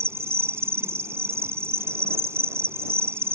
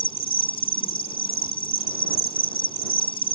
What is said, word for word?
(no speech)